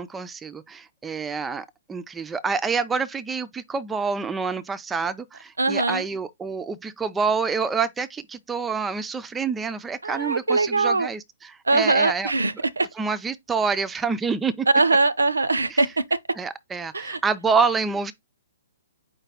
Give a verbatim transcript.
Não consigo. É incrível. A aí agora eu peguei o pickleball no no ano passado, e Aham. aí o o o pickleball eu eu até que que tô me surpreendendo, eu falei: "Caramba, Ai, eu que consigo legal. jogar isso". É Aham. é é uma vitória pra mim. Aham, aham. É, é. A bola em movi